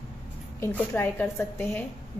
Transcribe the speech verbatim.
इनको ट्राई कर सकते हैं।